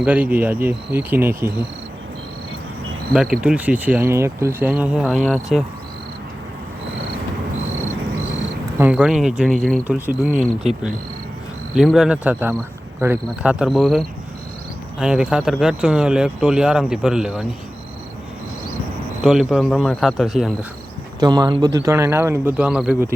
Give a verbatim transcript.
કરી ગયા જે વીખી નાખી છે. બાકી તુલસી છે અહીંયા, એક તુલસી અહીંયા છે, અહીંયા છે ઘણી ઝીણી ઝીણી તુલસી દુનિયાની થઈ પડી. લીમડા નથી થતા આમાં, ઘડીકમાં ખાતર બહુ થાય. અહીંયાથી ખાતર કાઢશું ને એટલે એક ટોલી આરામથી ભરી લેવાની. ટોલી પ્રમાણે ખાતર છે અંદર. ચોમાસું બધું તણાઈને આવે ને બધું આમાં ભેગું થઈ